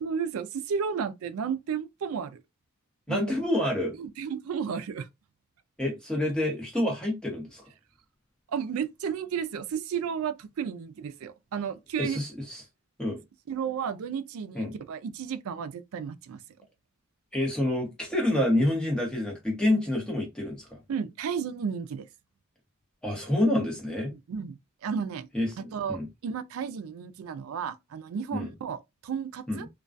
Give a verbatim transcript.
そうですよ。スシローなんて何店舗もある。何店舗もある。何店舗もある。え、それで人は入ってるんですか？あ、めっちゃ人気ですよ。スシローは特に人気ですよ。あの、休え、日、す、す、うん、スシローは土日に行けうん。ばいちじかんは絶対待ちますよ。え、その、来てるのは日本人だけじゃなくて、現地の人も行ってるんですか？うん、タイ人に人気です。あ、そうなんですね。うん。あのね、え、すあと、うん、今、タイ人に人気なのは、あの、日うん、本のとんかつうん。